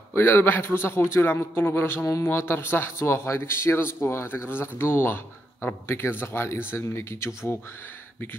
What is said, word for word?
وإلا ربحت فلوس اخوتي ولا عم تطلب ولا شي مواطر بصحته واخا هذاك الشيء رزقه، هذاك الرزق د الله، ربي كيرزق واحد الانسان ملي كيشوفو